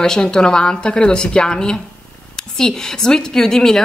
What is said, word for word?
millenovecentovananta credo si chiami, sì, Sweet Pew di millenovecentovananta.